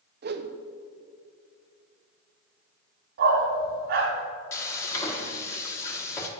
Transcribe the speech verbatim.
(no speech)